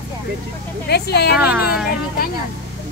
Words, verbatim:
Ves si hay alguien en el ermitaño.